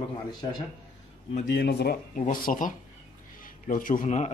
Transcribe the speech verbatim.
لكم على الشاشة. دي نظرة مبسطة لو تشوفنا